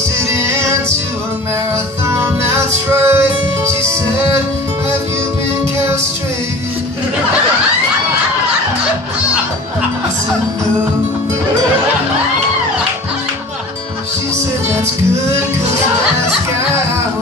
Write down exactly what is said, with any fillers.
into a marathon, that's right. She said, have you been castrated? I said no. She said that's good, cause the last guy